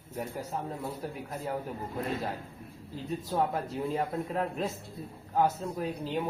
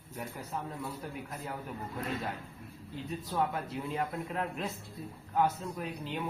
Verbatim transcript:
जर का सामने मंगता भिखारी आओ तो भूखो नहीं जाए। ये जित्सु आपा जीवनी यापन करा। गृहस्थ आश्रम को एक नियम